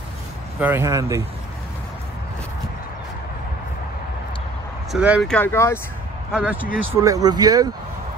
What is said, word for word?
Very handy. So there we go, guys. Hope that's a useful little review.